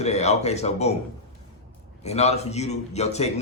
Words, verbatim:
Okay, so boom. In order for you to, your technique,